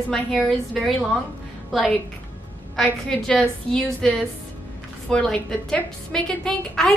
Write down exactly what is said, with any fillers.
My hair is very long, like I could just use this for like the tips, make it pink. I